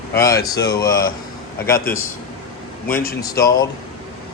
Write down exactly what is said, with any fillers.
All right, so uh, I got this winch installed.